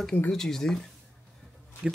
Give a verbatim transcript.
Fucking Gucci's, dude.